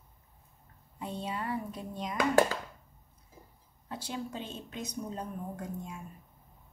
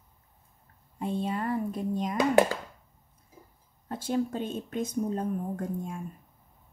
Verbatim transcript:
Ayan, ganyan. At syempre, i-press mo lang, no, ganyan.